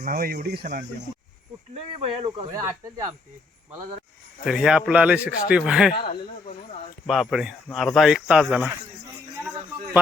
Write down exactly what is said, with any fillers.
नाव एवढी कशाला कुठले मी भया लोक मला जरा. तर हे आपलं आले सिक्स्टी फाय. बापरे, अर्धा एक तास झाला.